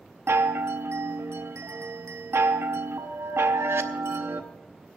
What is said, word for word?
(no speech)